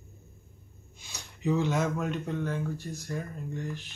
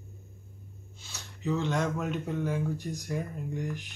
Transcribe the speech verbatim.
You will have multiple languages here, English,